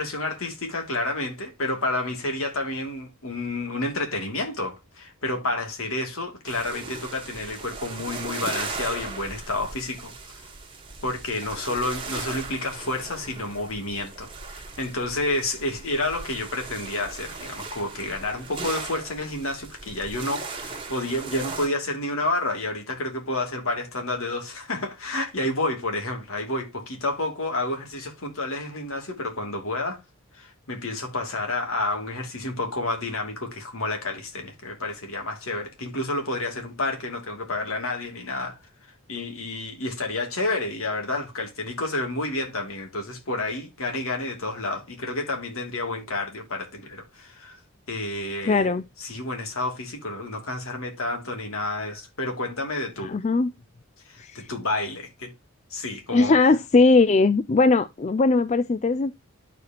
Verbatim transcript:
expresión artística, claramente, pero para mí sería también un, un entretenimiento. Pero para hacer eso, claramente toca tener el cuerpo muy, muy balanceado y en buen estado físico, porque no solo, no solo implica fuerza, sino movimiento. Entonces, es- era lo que yo pretendía hacer, digamos, como que ganar un poco de fuerza en el gimnasio, porque ya yo no podía, ya no podía hacer ni una barra, y ahorita creo que puedo hacer varias tandas de dos. Y ahí voy, por ejemplo, ahí voy, poquito a poco, hago ejercicios puntuales en el gimnasio, pero cuando pueda, me pienso pasar a, a un ejercicio un poco más dinámico, que es como la calistenia, que me parecería más chévere, que incluso lo podría hacer en un parque, no tengo que pagarle a nadie ni nada. Y, y- y estaría chévere, y la verdad, los calisténicos se ven muy bien también, entonces por ahí gane y gane de todos lados. Y creo que también tendría buen cardio para tener, eh, Claro. sí, buen estado físico, no, no cansarme tanto ni nada de eso. Pero cuéntame de tu, Ajá. de tu baile, que sí, como, Ajá, sí, bueno, bueno, me parece interesante